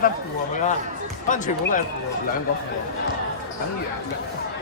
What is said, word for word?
得負咁樣，可能全部都係負。兩個負，等於。